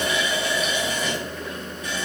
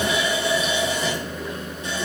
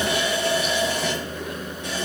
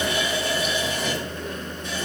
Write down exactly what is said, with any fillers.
(no speech)